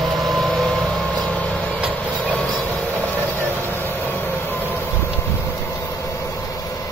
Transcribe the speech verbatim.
(no speech)